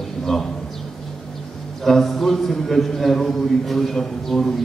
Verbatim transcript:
Să asculți rugăciunea robului tău și a poporului